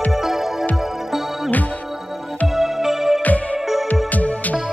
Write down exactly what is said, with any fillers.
(no speech)